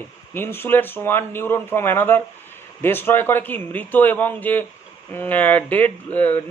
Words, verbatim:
ইনসুলেটস one neuron from another, destroy করে কি মৃত এবং যে ডেড